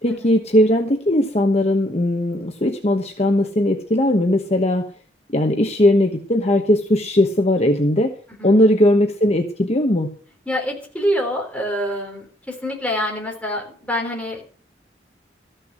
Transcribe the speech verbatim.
Peki, çevrendeki insanların, ımm, su içme alışkanlığı seni etkiler mi? Mesela, yani, iş yerine gittin, herkes su şişesi var elinde. Hı hı. Onları görmek seni etkiliyor mu? Ya, etkiliyor. Emm, kesinlikle, yani, mesela ben, hani